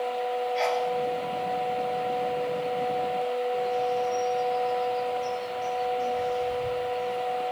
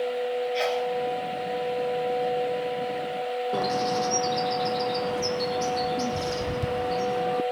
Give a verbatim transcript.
(no speech)